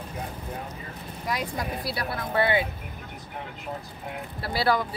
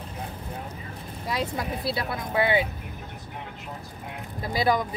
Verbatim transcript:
Guys, mag-feed ako ng bird. In the middle of the